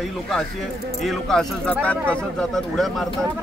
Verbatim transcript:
काही लोक असे हे लोक असंच जातात तसंच जातात उड्या मारतात।